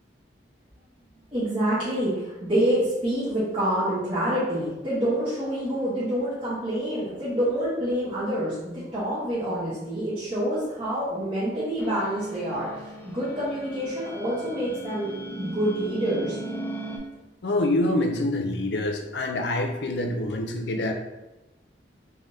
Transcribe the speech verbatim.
Exactly. They speak with calm and clarity. They don't show ego. They don't complain. They don't blame others. They talk with honesty. It shows how mentally balanced they are. Good communication also makes them good leaders. Oh, you have mentioned the leaders, and I feel that women's cricketer